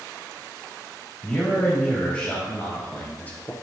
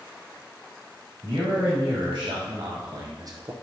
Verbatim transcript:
Mirror, mirror, sharp in my point.